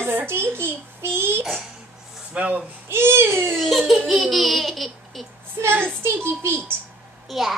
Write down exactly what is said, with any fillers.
Stinky feet. Smell them. Ew. Smell the stinky feet. Yeah.